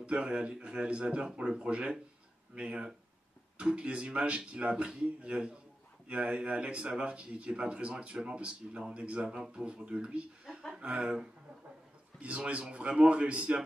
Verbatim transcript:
auteur et réalisateur pour le projet, mais euh, toutes les images qu'il a prises, il y a, il y a, il y a Alex Savard qui n'est pas présent actuellement parce qu'il est en examen, pauvre de lui, euh, ils, ont, ils ont vraiment réussi à